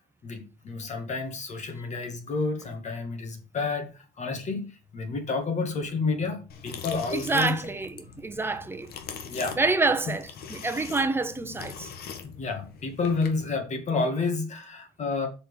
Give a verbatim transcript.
We sometimes social media is good, sometimes it is bad. Honestly, when we talk about social media, people always Exactly, exactly. yeah Very well said. Every coin has two sides. yeah people will uh, people always uh,